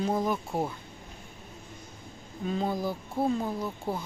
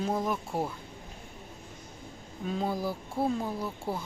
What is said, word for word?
Молоко. Молоко, молоко.